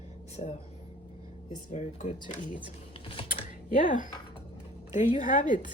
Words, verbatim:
So it's very good to eat. Yeah, there you have it.